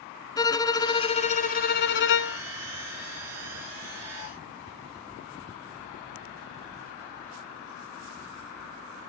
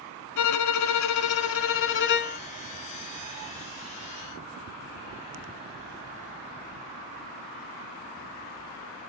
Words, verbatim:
(no speech)